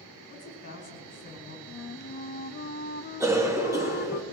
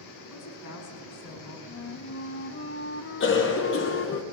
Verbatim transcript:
What's a thousand syllable?